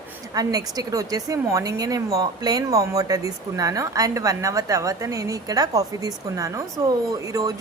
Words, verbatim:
And next ఇక్కడ వచ్చేసి మార్నింగే నేను వా ప్లెయిన్ వామ్ వాటర్ తీసుకున్నాను అండ్ వన్ అవర్ తర్వాత నేను ఇక్కడ కాఫీ తీసుకున్నాను. సో ఈరోజు